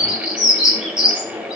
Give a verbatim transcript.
(no speech)